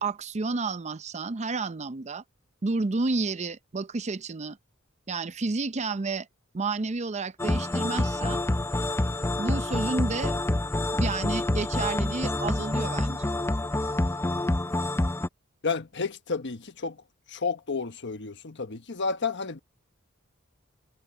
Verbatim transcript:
aksiyon almazsan her anlamda durduğun yeri, bakış açını yani fiziken ve manevi olarak değiştirmezsen bu sözün de yani geçerliliği azalıyor bence. Yani pek tabii ki çok çok doğru söylüyorsun tabii ki. Zaten hani